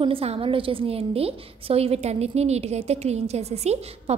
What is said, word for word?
కొన్ని సామాన్లు వచ్చేసినాయండి. సో వీటన్నిటిని నీట్గా అయితే క్లీన్ చేసేసి